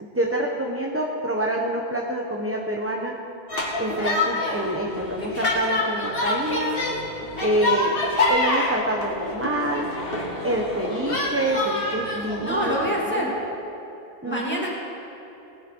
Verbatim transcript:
Yo te recomiendo probar algunos platos de comida peruana, entre esos en esto, lo hemos saltado con macaína, eh, hemos saltado normal, el ceviche, el ceviche. No, lo voy a hacer. Mañana